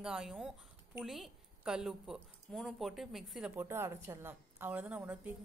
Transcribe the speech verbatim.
வெங்காயம் புளி கல்லுப்பு மூணு போட்டு மிக்சியில் போட்டு அரைச்சிடலாம். அவ்வளோதான் நம்மளோட பீக்